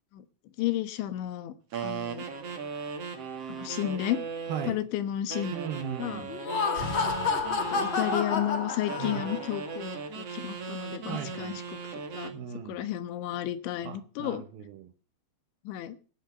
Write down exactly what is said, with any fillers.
の、ギリシャの、あのあの、神殿、はい。パルテノン神殿うんうんうとか、ん。あとイタリアも最近、あの、教皇が決まったので、バはい。チカン市国とか、そこらうん。辺も回りたいのあ、なるとほど。はい。